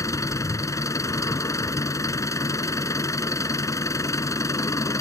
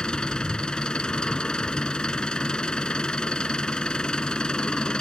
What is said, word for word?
(no speech)